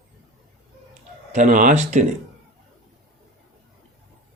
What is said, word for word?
తన ఆస్తిని